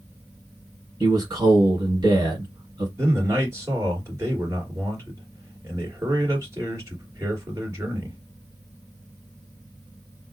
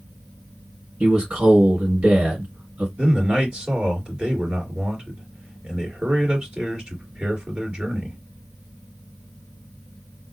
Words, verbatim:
He was cold and dead. Then the knights saw that they were not wanted, and they hurried upstairs to prepare for their journey.